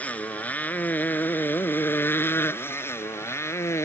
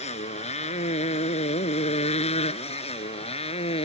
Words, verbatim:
(no speech)